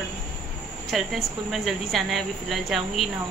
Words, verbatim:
चलते हैं स्कूल में, जल्दी जाना है। अभी फ़िलहाल जाऊँगी, नहाऊँगी।